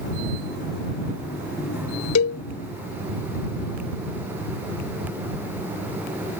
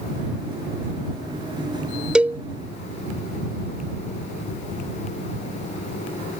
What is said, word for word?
(no speech)